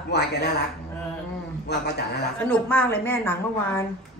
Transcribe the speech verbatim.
เมื่อวานแกน่ารักเมื่อวานป้าจ๋าน่ารักสนุกมากเลยแม่หนังเมื่อวาน